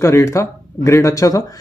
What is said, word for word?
का रेट था, ग्रेड अच्छा था।